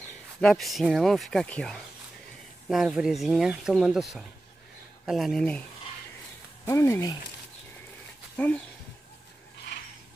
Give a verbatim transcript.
da piscina. Vamos ficar aqui, ó, na arvorezinha, tomando sol. Vai lá, neném. Vamos, neném. Vamos.